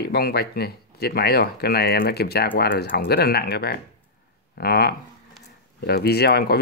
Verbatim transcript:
bong vạch này chết máy rồi. Cái này em đã kiểm tra qua rồi, hỏng rất là nặng các bác. Đó. Ở video em có